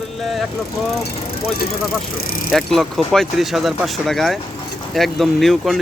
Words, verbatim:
এক লক্ষ পঁয়ত্রিশ হাজার পাঁচশো এক লক্ষ পঁয়ত্রিশ হাজার পাঁচশো টাকায় একদম নিউ কন্ডিশন